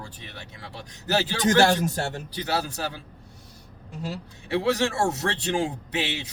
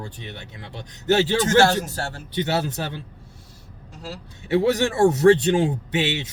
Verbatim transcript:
Which year that came out, but like two thousand seven. two thousand seven. Mm-hmm. It wasn't original beige